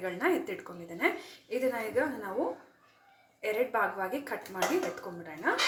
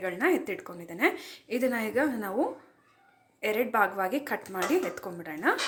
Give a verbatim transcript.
ಗಳನ್ನ ಎತ್ತಿಟ್ಕೊಂಡಿದ್ದೇನೆ. ಇದನ್ನು ಈಗ ನಾವು ಎರಡು ಭಾಗವಾಗಿ ಕಟ್ ಮಾಡಿ ಎತ್ಕೊಂಡ್ಬಿಡೋಣ.